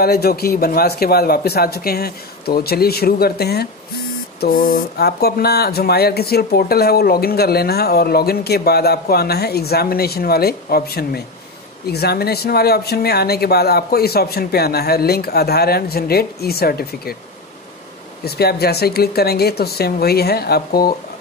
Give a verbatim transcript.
वाले जो कि वनवास के बाद वापस आ चुके हैं। तो चलिए शुरू करते हैं। तो आपको अपना जो माई आर के सी एल पोर्टल है वो लॉगिन कर लेना है और लॉगिन के बाद आपको आना है एग्जामिनेशन वाले ऑप्शन में। एग्जामिनेशन वाले ऑप्शन में आने के बाद आपको इस ऑप्शन पे आना है link Aadhaar and generate E certificate. इस पर आप जैसे ही क्लिक करेंगे तो सेम वही है, आपको